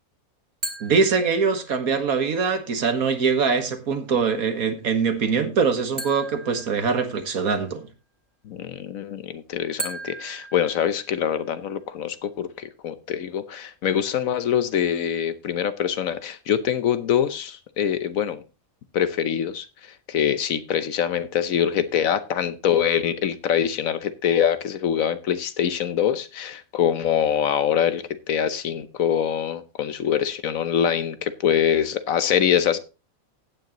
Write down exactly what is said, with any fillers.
Dicen ellos cambiar la vida, quizá no llega a ese punto en, en- en mi opinión, pero sí es un juego que pues te deja reflexionando. Mm, interesante. Bueno, sabes que la verdad no lo conozco porque, como te digo, me gustan más los de primera persona. Yo tengo dos, eh, bueno, preferidos, que sí, precisamente ha sido el G T A, tanto el, el tradicional G T A que se jugaba en PlayStation dos, como ahora el G T A cinco con su versión online que puedes hacer y deshacer